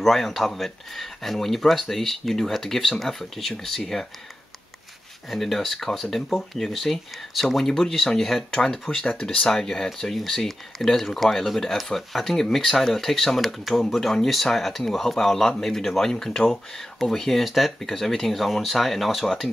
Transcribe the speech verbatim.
right on top of it. And when you press these, you do have to give some effort, as you can see here. And it does cause a dimple, you can see. So when you put this on your head, trying to push that to the side of your head, so you can see it does require a little bit of effort. I think if Mixsider take some of the control and put it on your side, I think it will help out a lot. Maybe the volume control over here instead, because everything is on one side. And also I think